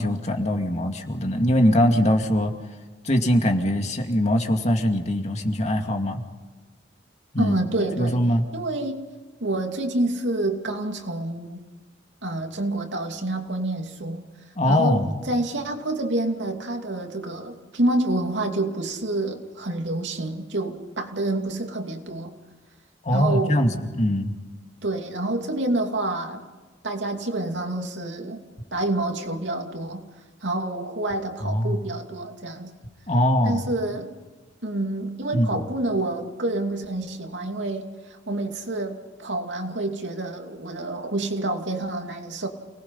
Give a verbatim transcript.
球转到羽毛球的呢？因为你刚刚提到说，最近感觉像羽毛球算是你的一种兴趣爱好吗？嗯，嗯，对对，怎么说吗？因为我最近是刚从呃中国到新加坡念书，然后哦，在新加坡这边的它的这个乒乓球文化就不是很流行，就打的人不是特别多。然哦，这样后子，嗯，对，然后这边的话，大家基本上都是打羽毛球比较多，然后户外的跑步比哦，较多这样子。但哦，是，嗯，因为跑嗯，步呢，我个人不是很喜欢，因为我每次跑完会觉得我的呼吸道非常的难受。